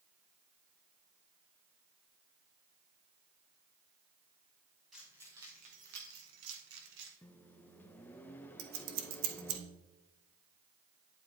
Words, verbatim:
(no speech)